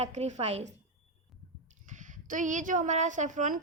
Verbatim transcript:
Sacrifice. तो ये जो हमारा सेफ्रॉन